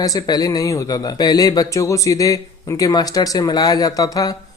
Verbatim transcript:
ऐसे पहले नहीं होता था। पहले बच्चों को सीधे उनके मास्टर से मिलाया जाता था